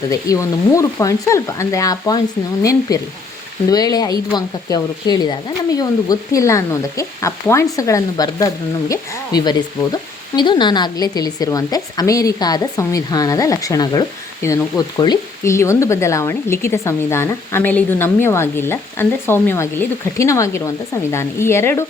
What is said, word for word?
ಈ ಒಂದು ಮೂರು ಪಾಯಿಂಟ್ ಸ್ವಲ್ಪ ಅಂದರೆ ಆ ಪಾಯಿಂಟ್ಸ್ ನೆನಪಿರಲಿ. ಒಂದು ವೇಳೆ ಐದು ಅಂಕಕ್ಕೆ ಅವರು ಕೇಳಿದಾಗ ನಮಗೆ ಒಂದು ಗೊತ್ತಿಲ್ಲ ಅನ್ನೋದಕ್ಕೆ ಆ ಪಾಯಿಂಟ್ಸ್ಗಳನ್ನು ಬರೆದು ನಮಗೆ ವಿವರಿಸ್ಬೋದು. ಇದು ನಾನು ಆಗಲೇ ತಿಳಿಸಿರುವಂತೆ ಅಮೇರಿಕಾದ ಸಂವಿಧಾನದ ಲಕ್ಷಣಗಳು, ಇದನ್ನು ಓದ್ಕೊಳ್ಳಿ. ಇಲ್ಲಿ ಒಂದು ಬದಲಾವಣೆ, ಲಿಖಿತ ಸಂವಿಧಾನ, ಆಮೇಲೆ ಇದು ನಮ್ಯವಾಗಿಲ್ಲ ಅಂದರೆ ಸೌಮ್ಯವಾಗಿಲ್ಲ, ಇದು ಕಠಿಣವಾಗಿರುವಂಥ ಸಂವಿಧಾನ. ಈ ಎರಡು